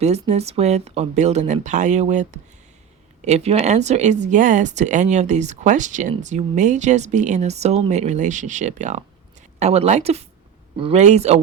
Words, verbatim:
business with or build an empire with? If your answer is yes to any of these questions, you may just be in a soulmate relationship, y'all. I would like to f- raise a